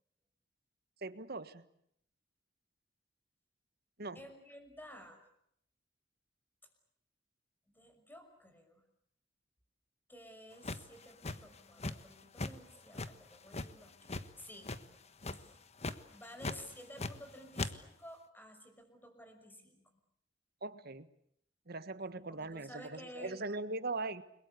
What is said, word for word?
seis punto ocho. No. En verdad, de- yo creo que es siete punto cuatro, porque tú me decías, vaya, te voy a decir ocho. Sí, va de siete punto treinta y cinco a siete punto cuarenta y cinco. Ok. Gracias por Porque tú recordarme eso, sabes porque eso, eso se me que olvidó ahí.